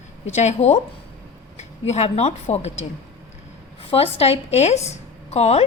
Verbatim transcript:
which I hope you have not forgotten. First type is called